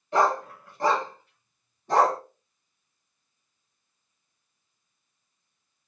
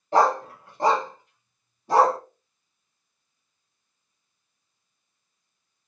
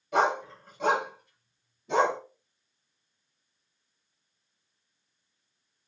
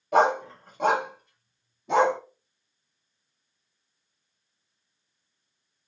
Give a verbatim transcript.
(no speech)